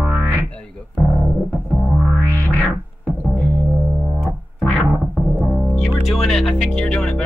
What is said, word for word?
There you go. You were doing it, I think you're doing it better.